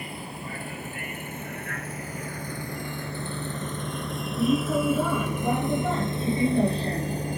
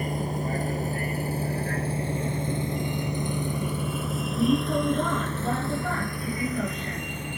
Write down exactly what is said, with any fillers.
Please hold on while the bus is in motion.